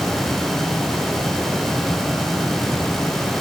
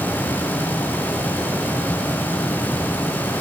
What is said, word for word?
(no speech)